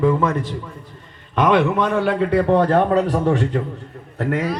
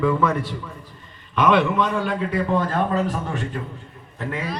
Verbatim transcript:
ബഹുമാനിച്ചു. ആ ബഹുമാനം എല്ലാം കിട്ടിയപ്പോൾ ജാമളൻ സന്തോഷിച്ചു. തന്നെ